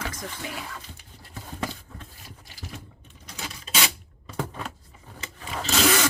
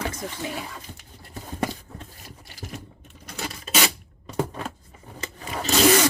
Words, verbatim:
Слушай.